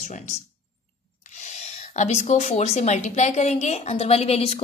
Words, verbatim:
Students. अब इसको four से मल्टीप्लाई करेंगे, अंदर वाली वैल्यूज को